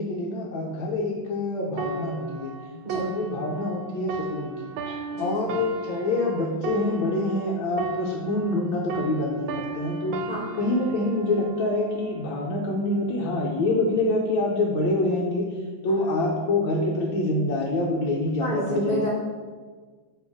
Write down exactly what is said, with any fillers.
के लिए ना अ, घर एक भावना होती है और वो भावना होती है सुकून की। और चाहे आप बच्चे हैं, बड़े हैं, आप सुकून ढूँढना तो कभी बंद नहीं करते हैं। तो हाँ, कहीं न कहीं मुझे लगता है कि भावना कम नहीं होती। हाँ, ये बदलेगा कि आप जब बड़े हो जाएँगे, तो आपको घर के प्रति ज़िम्मेदारियाँ ब लेनी हाँ, ज़्यादा पड़ ज़िम्मेदार जाएँगी।